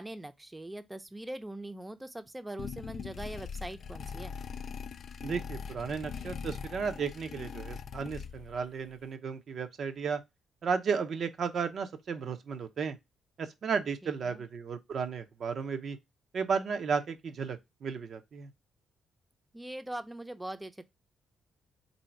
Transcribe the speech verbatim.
पुराने नक्शे या तस्वीरें ढूँढनी हो तो सबसे भरोसेमंद जगह या वेबसाइट कौन-सी है? देखिए, पुराने नक्शे और तस्वीरें ना देखने के लिए जो है स्थानीय संग्रहालय, नगर निगम की वेबसाइट या राज्य अभिलेखागार ना सबसे भरोसेमंद होते हैं। इसमें ना डिजिटल ठीक है। लाइब्रेरी और पुराने अखबारों में भी कई बार ना इलाके की झलक मिल भी जाती है। ये तो आपने मुझे बहुत ही अच्छे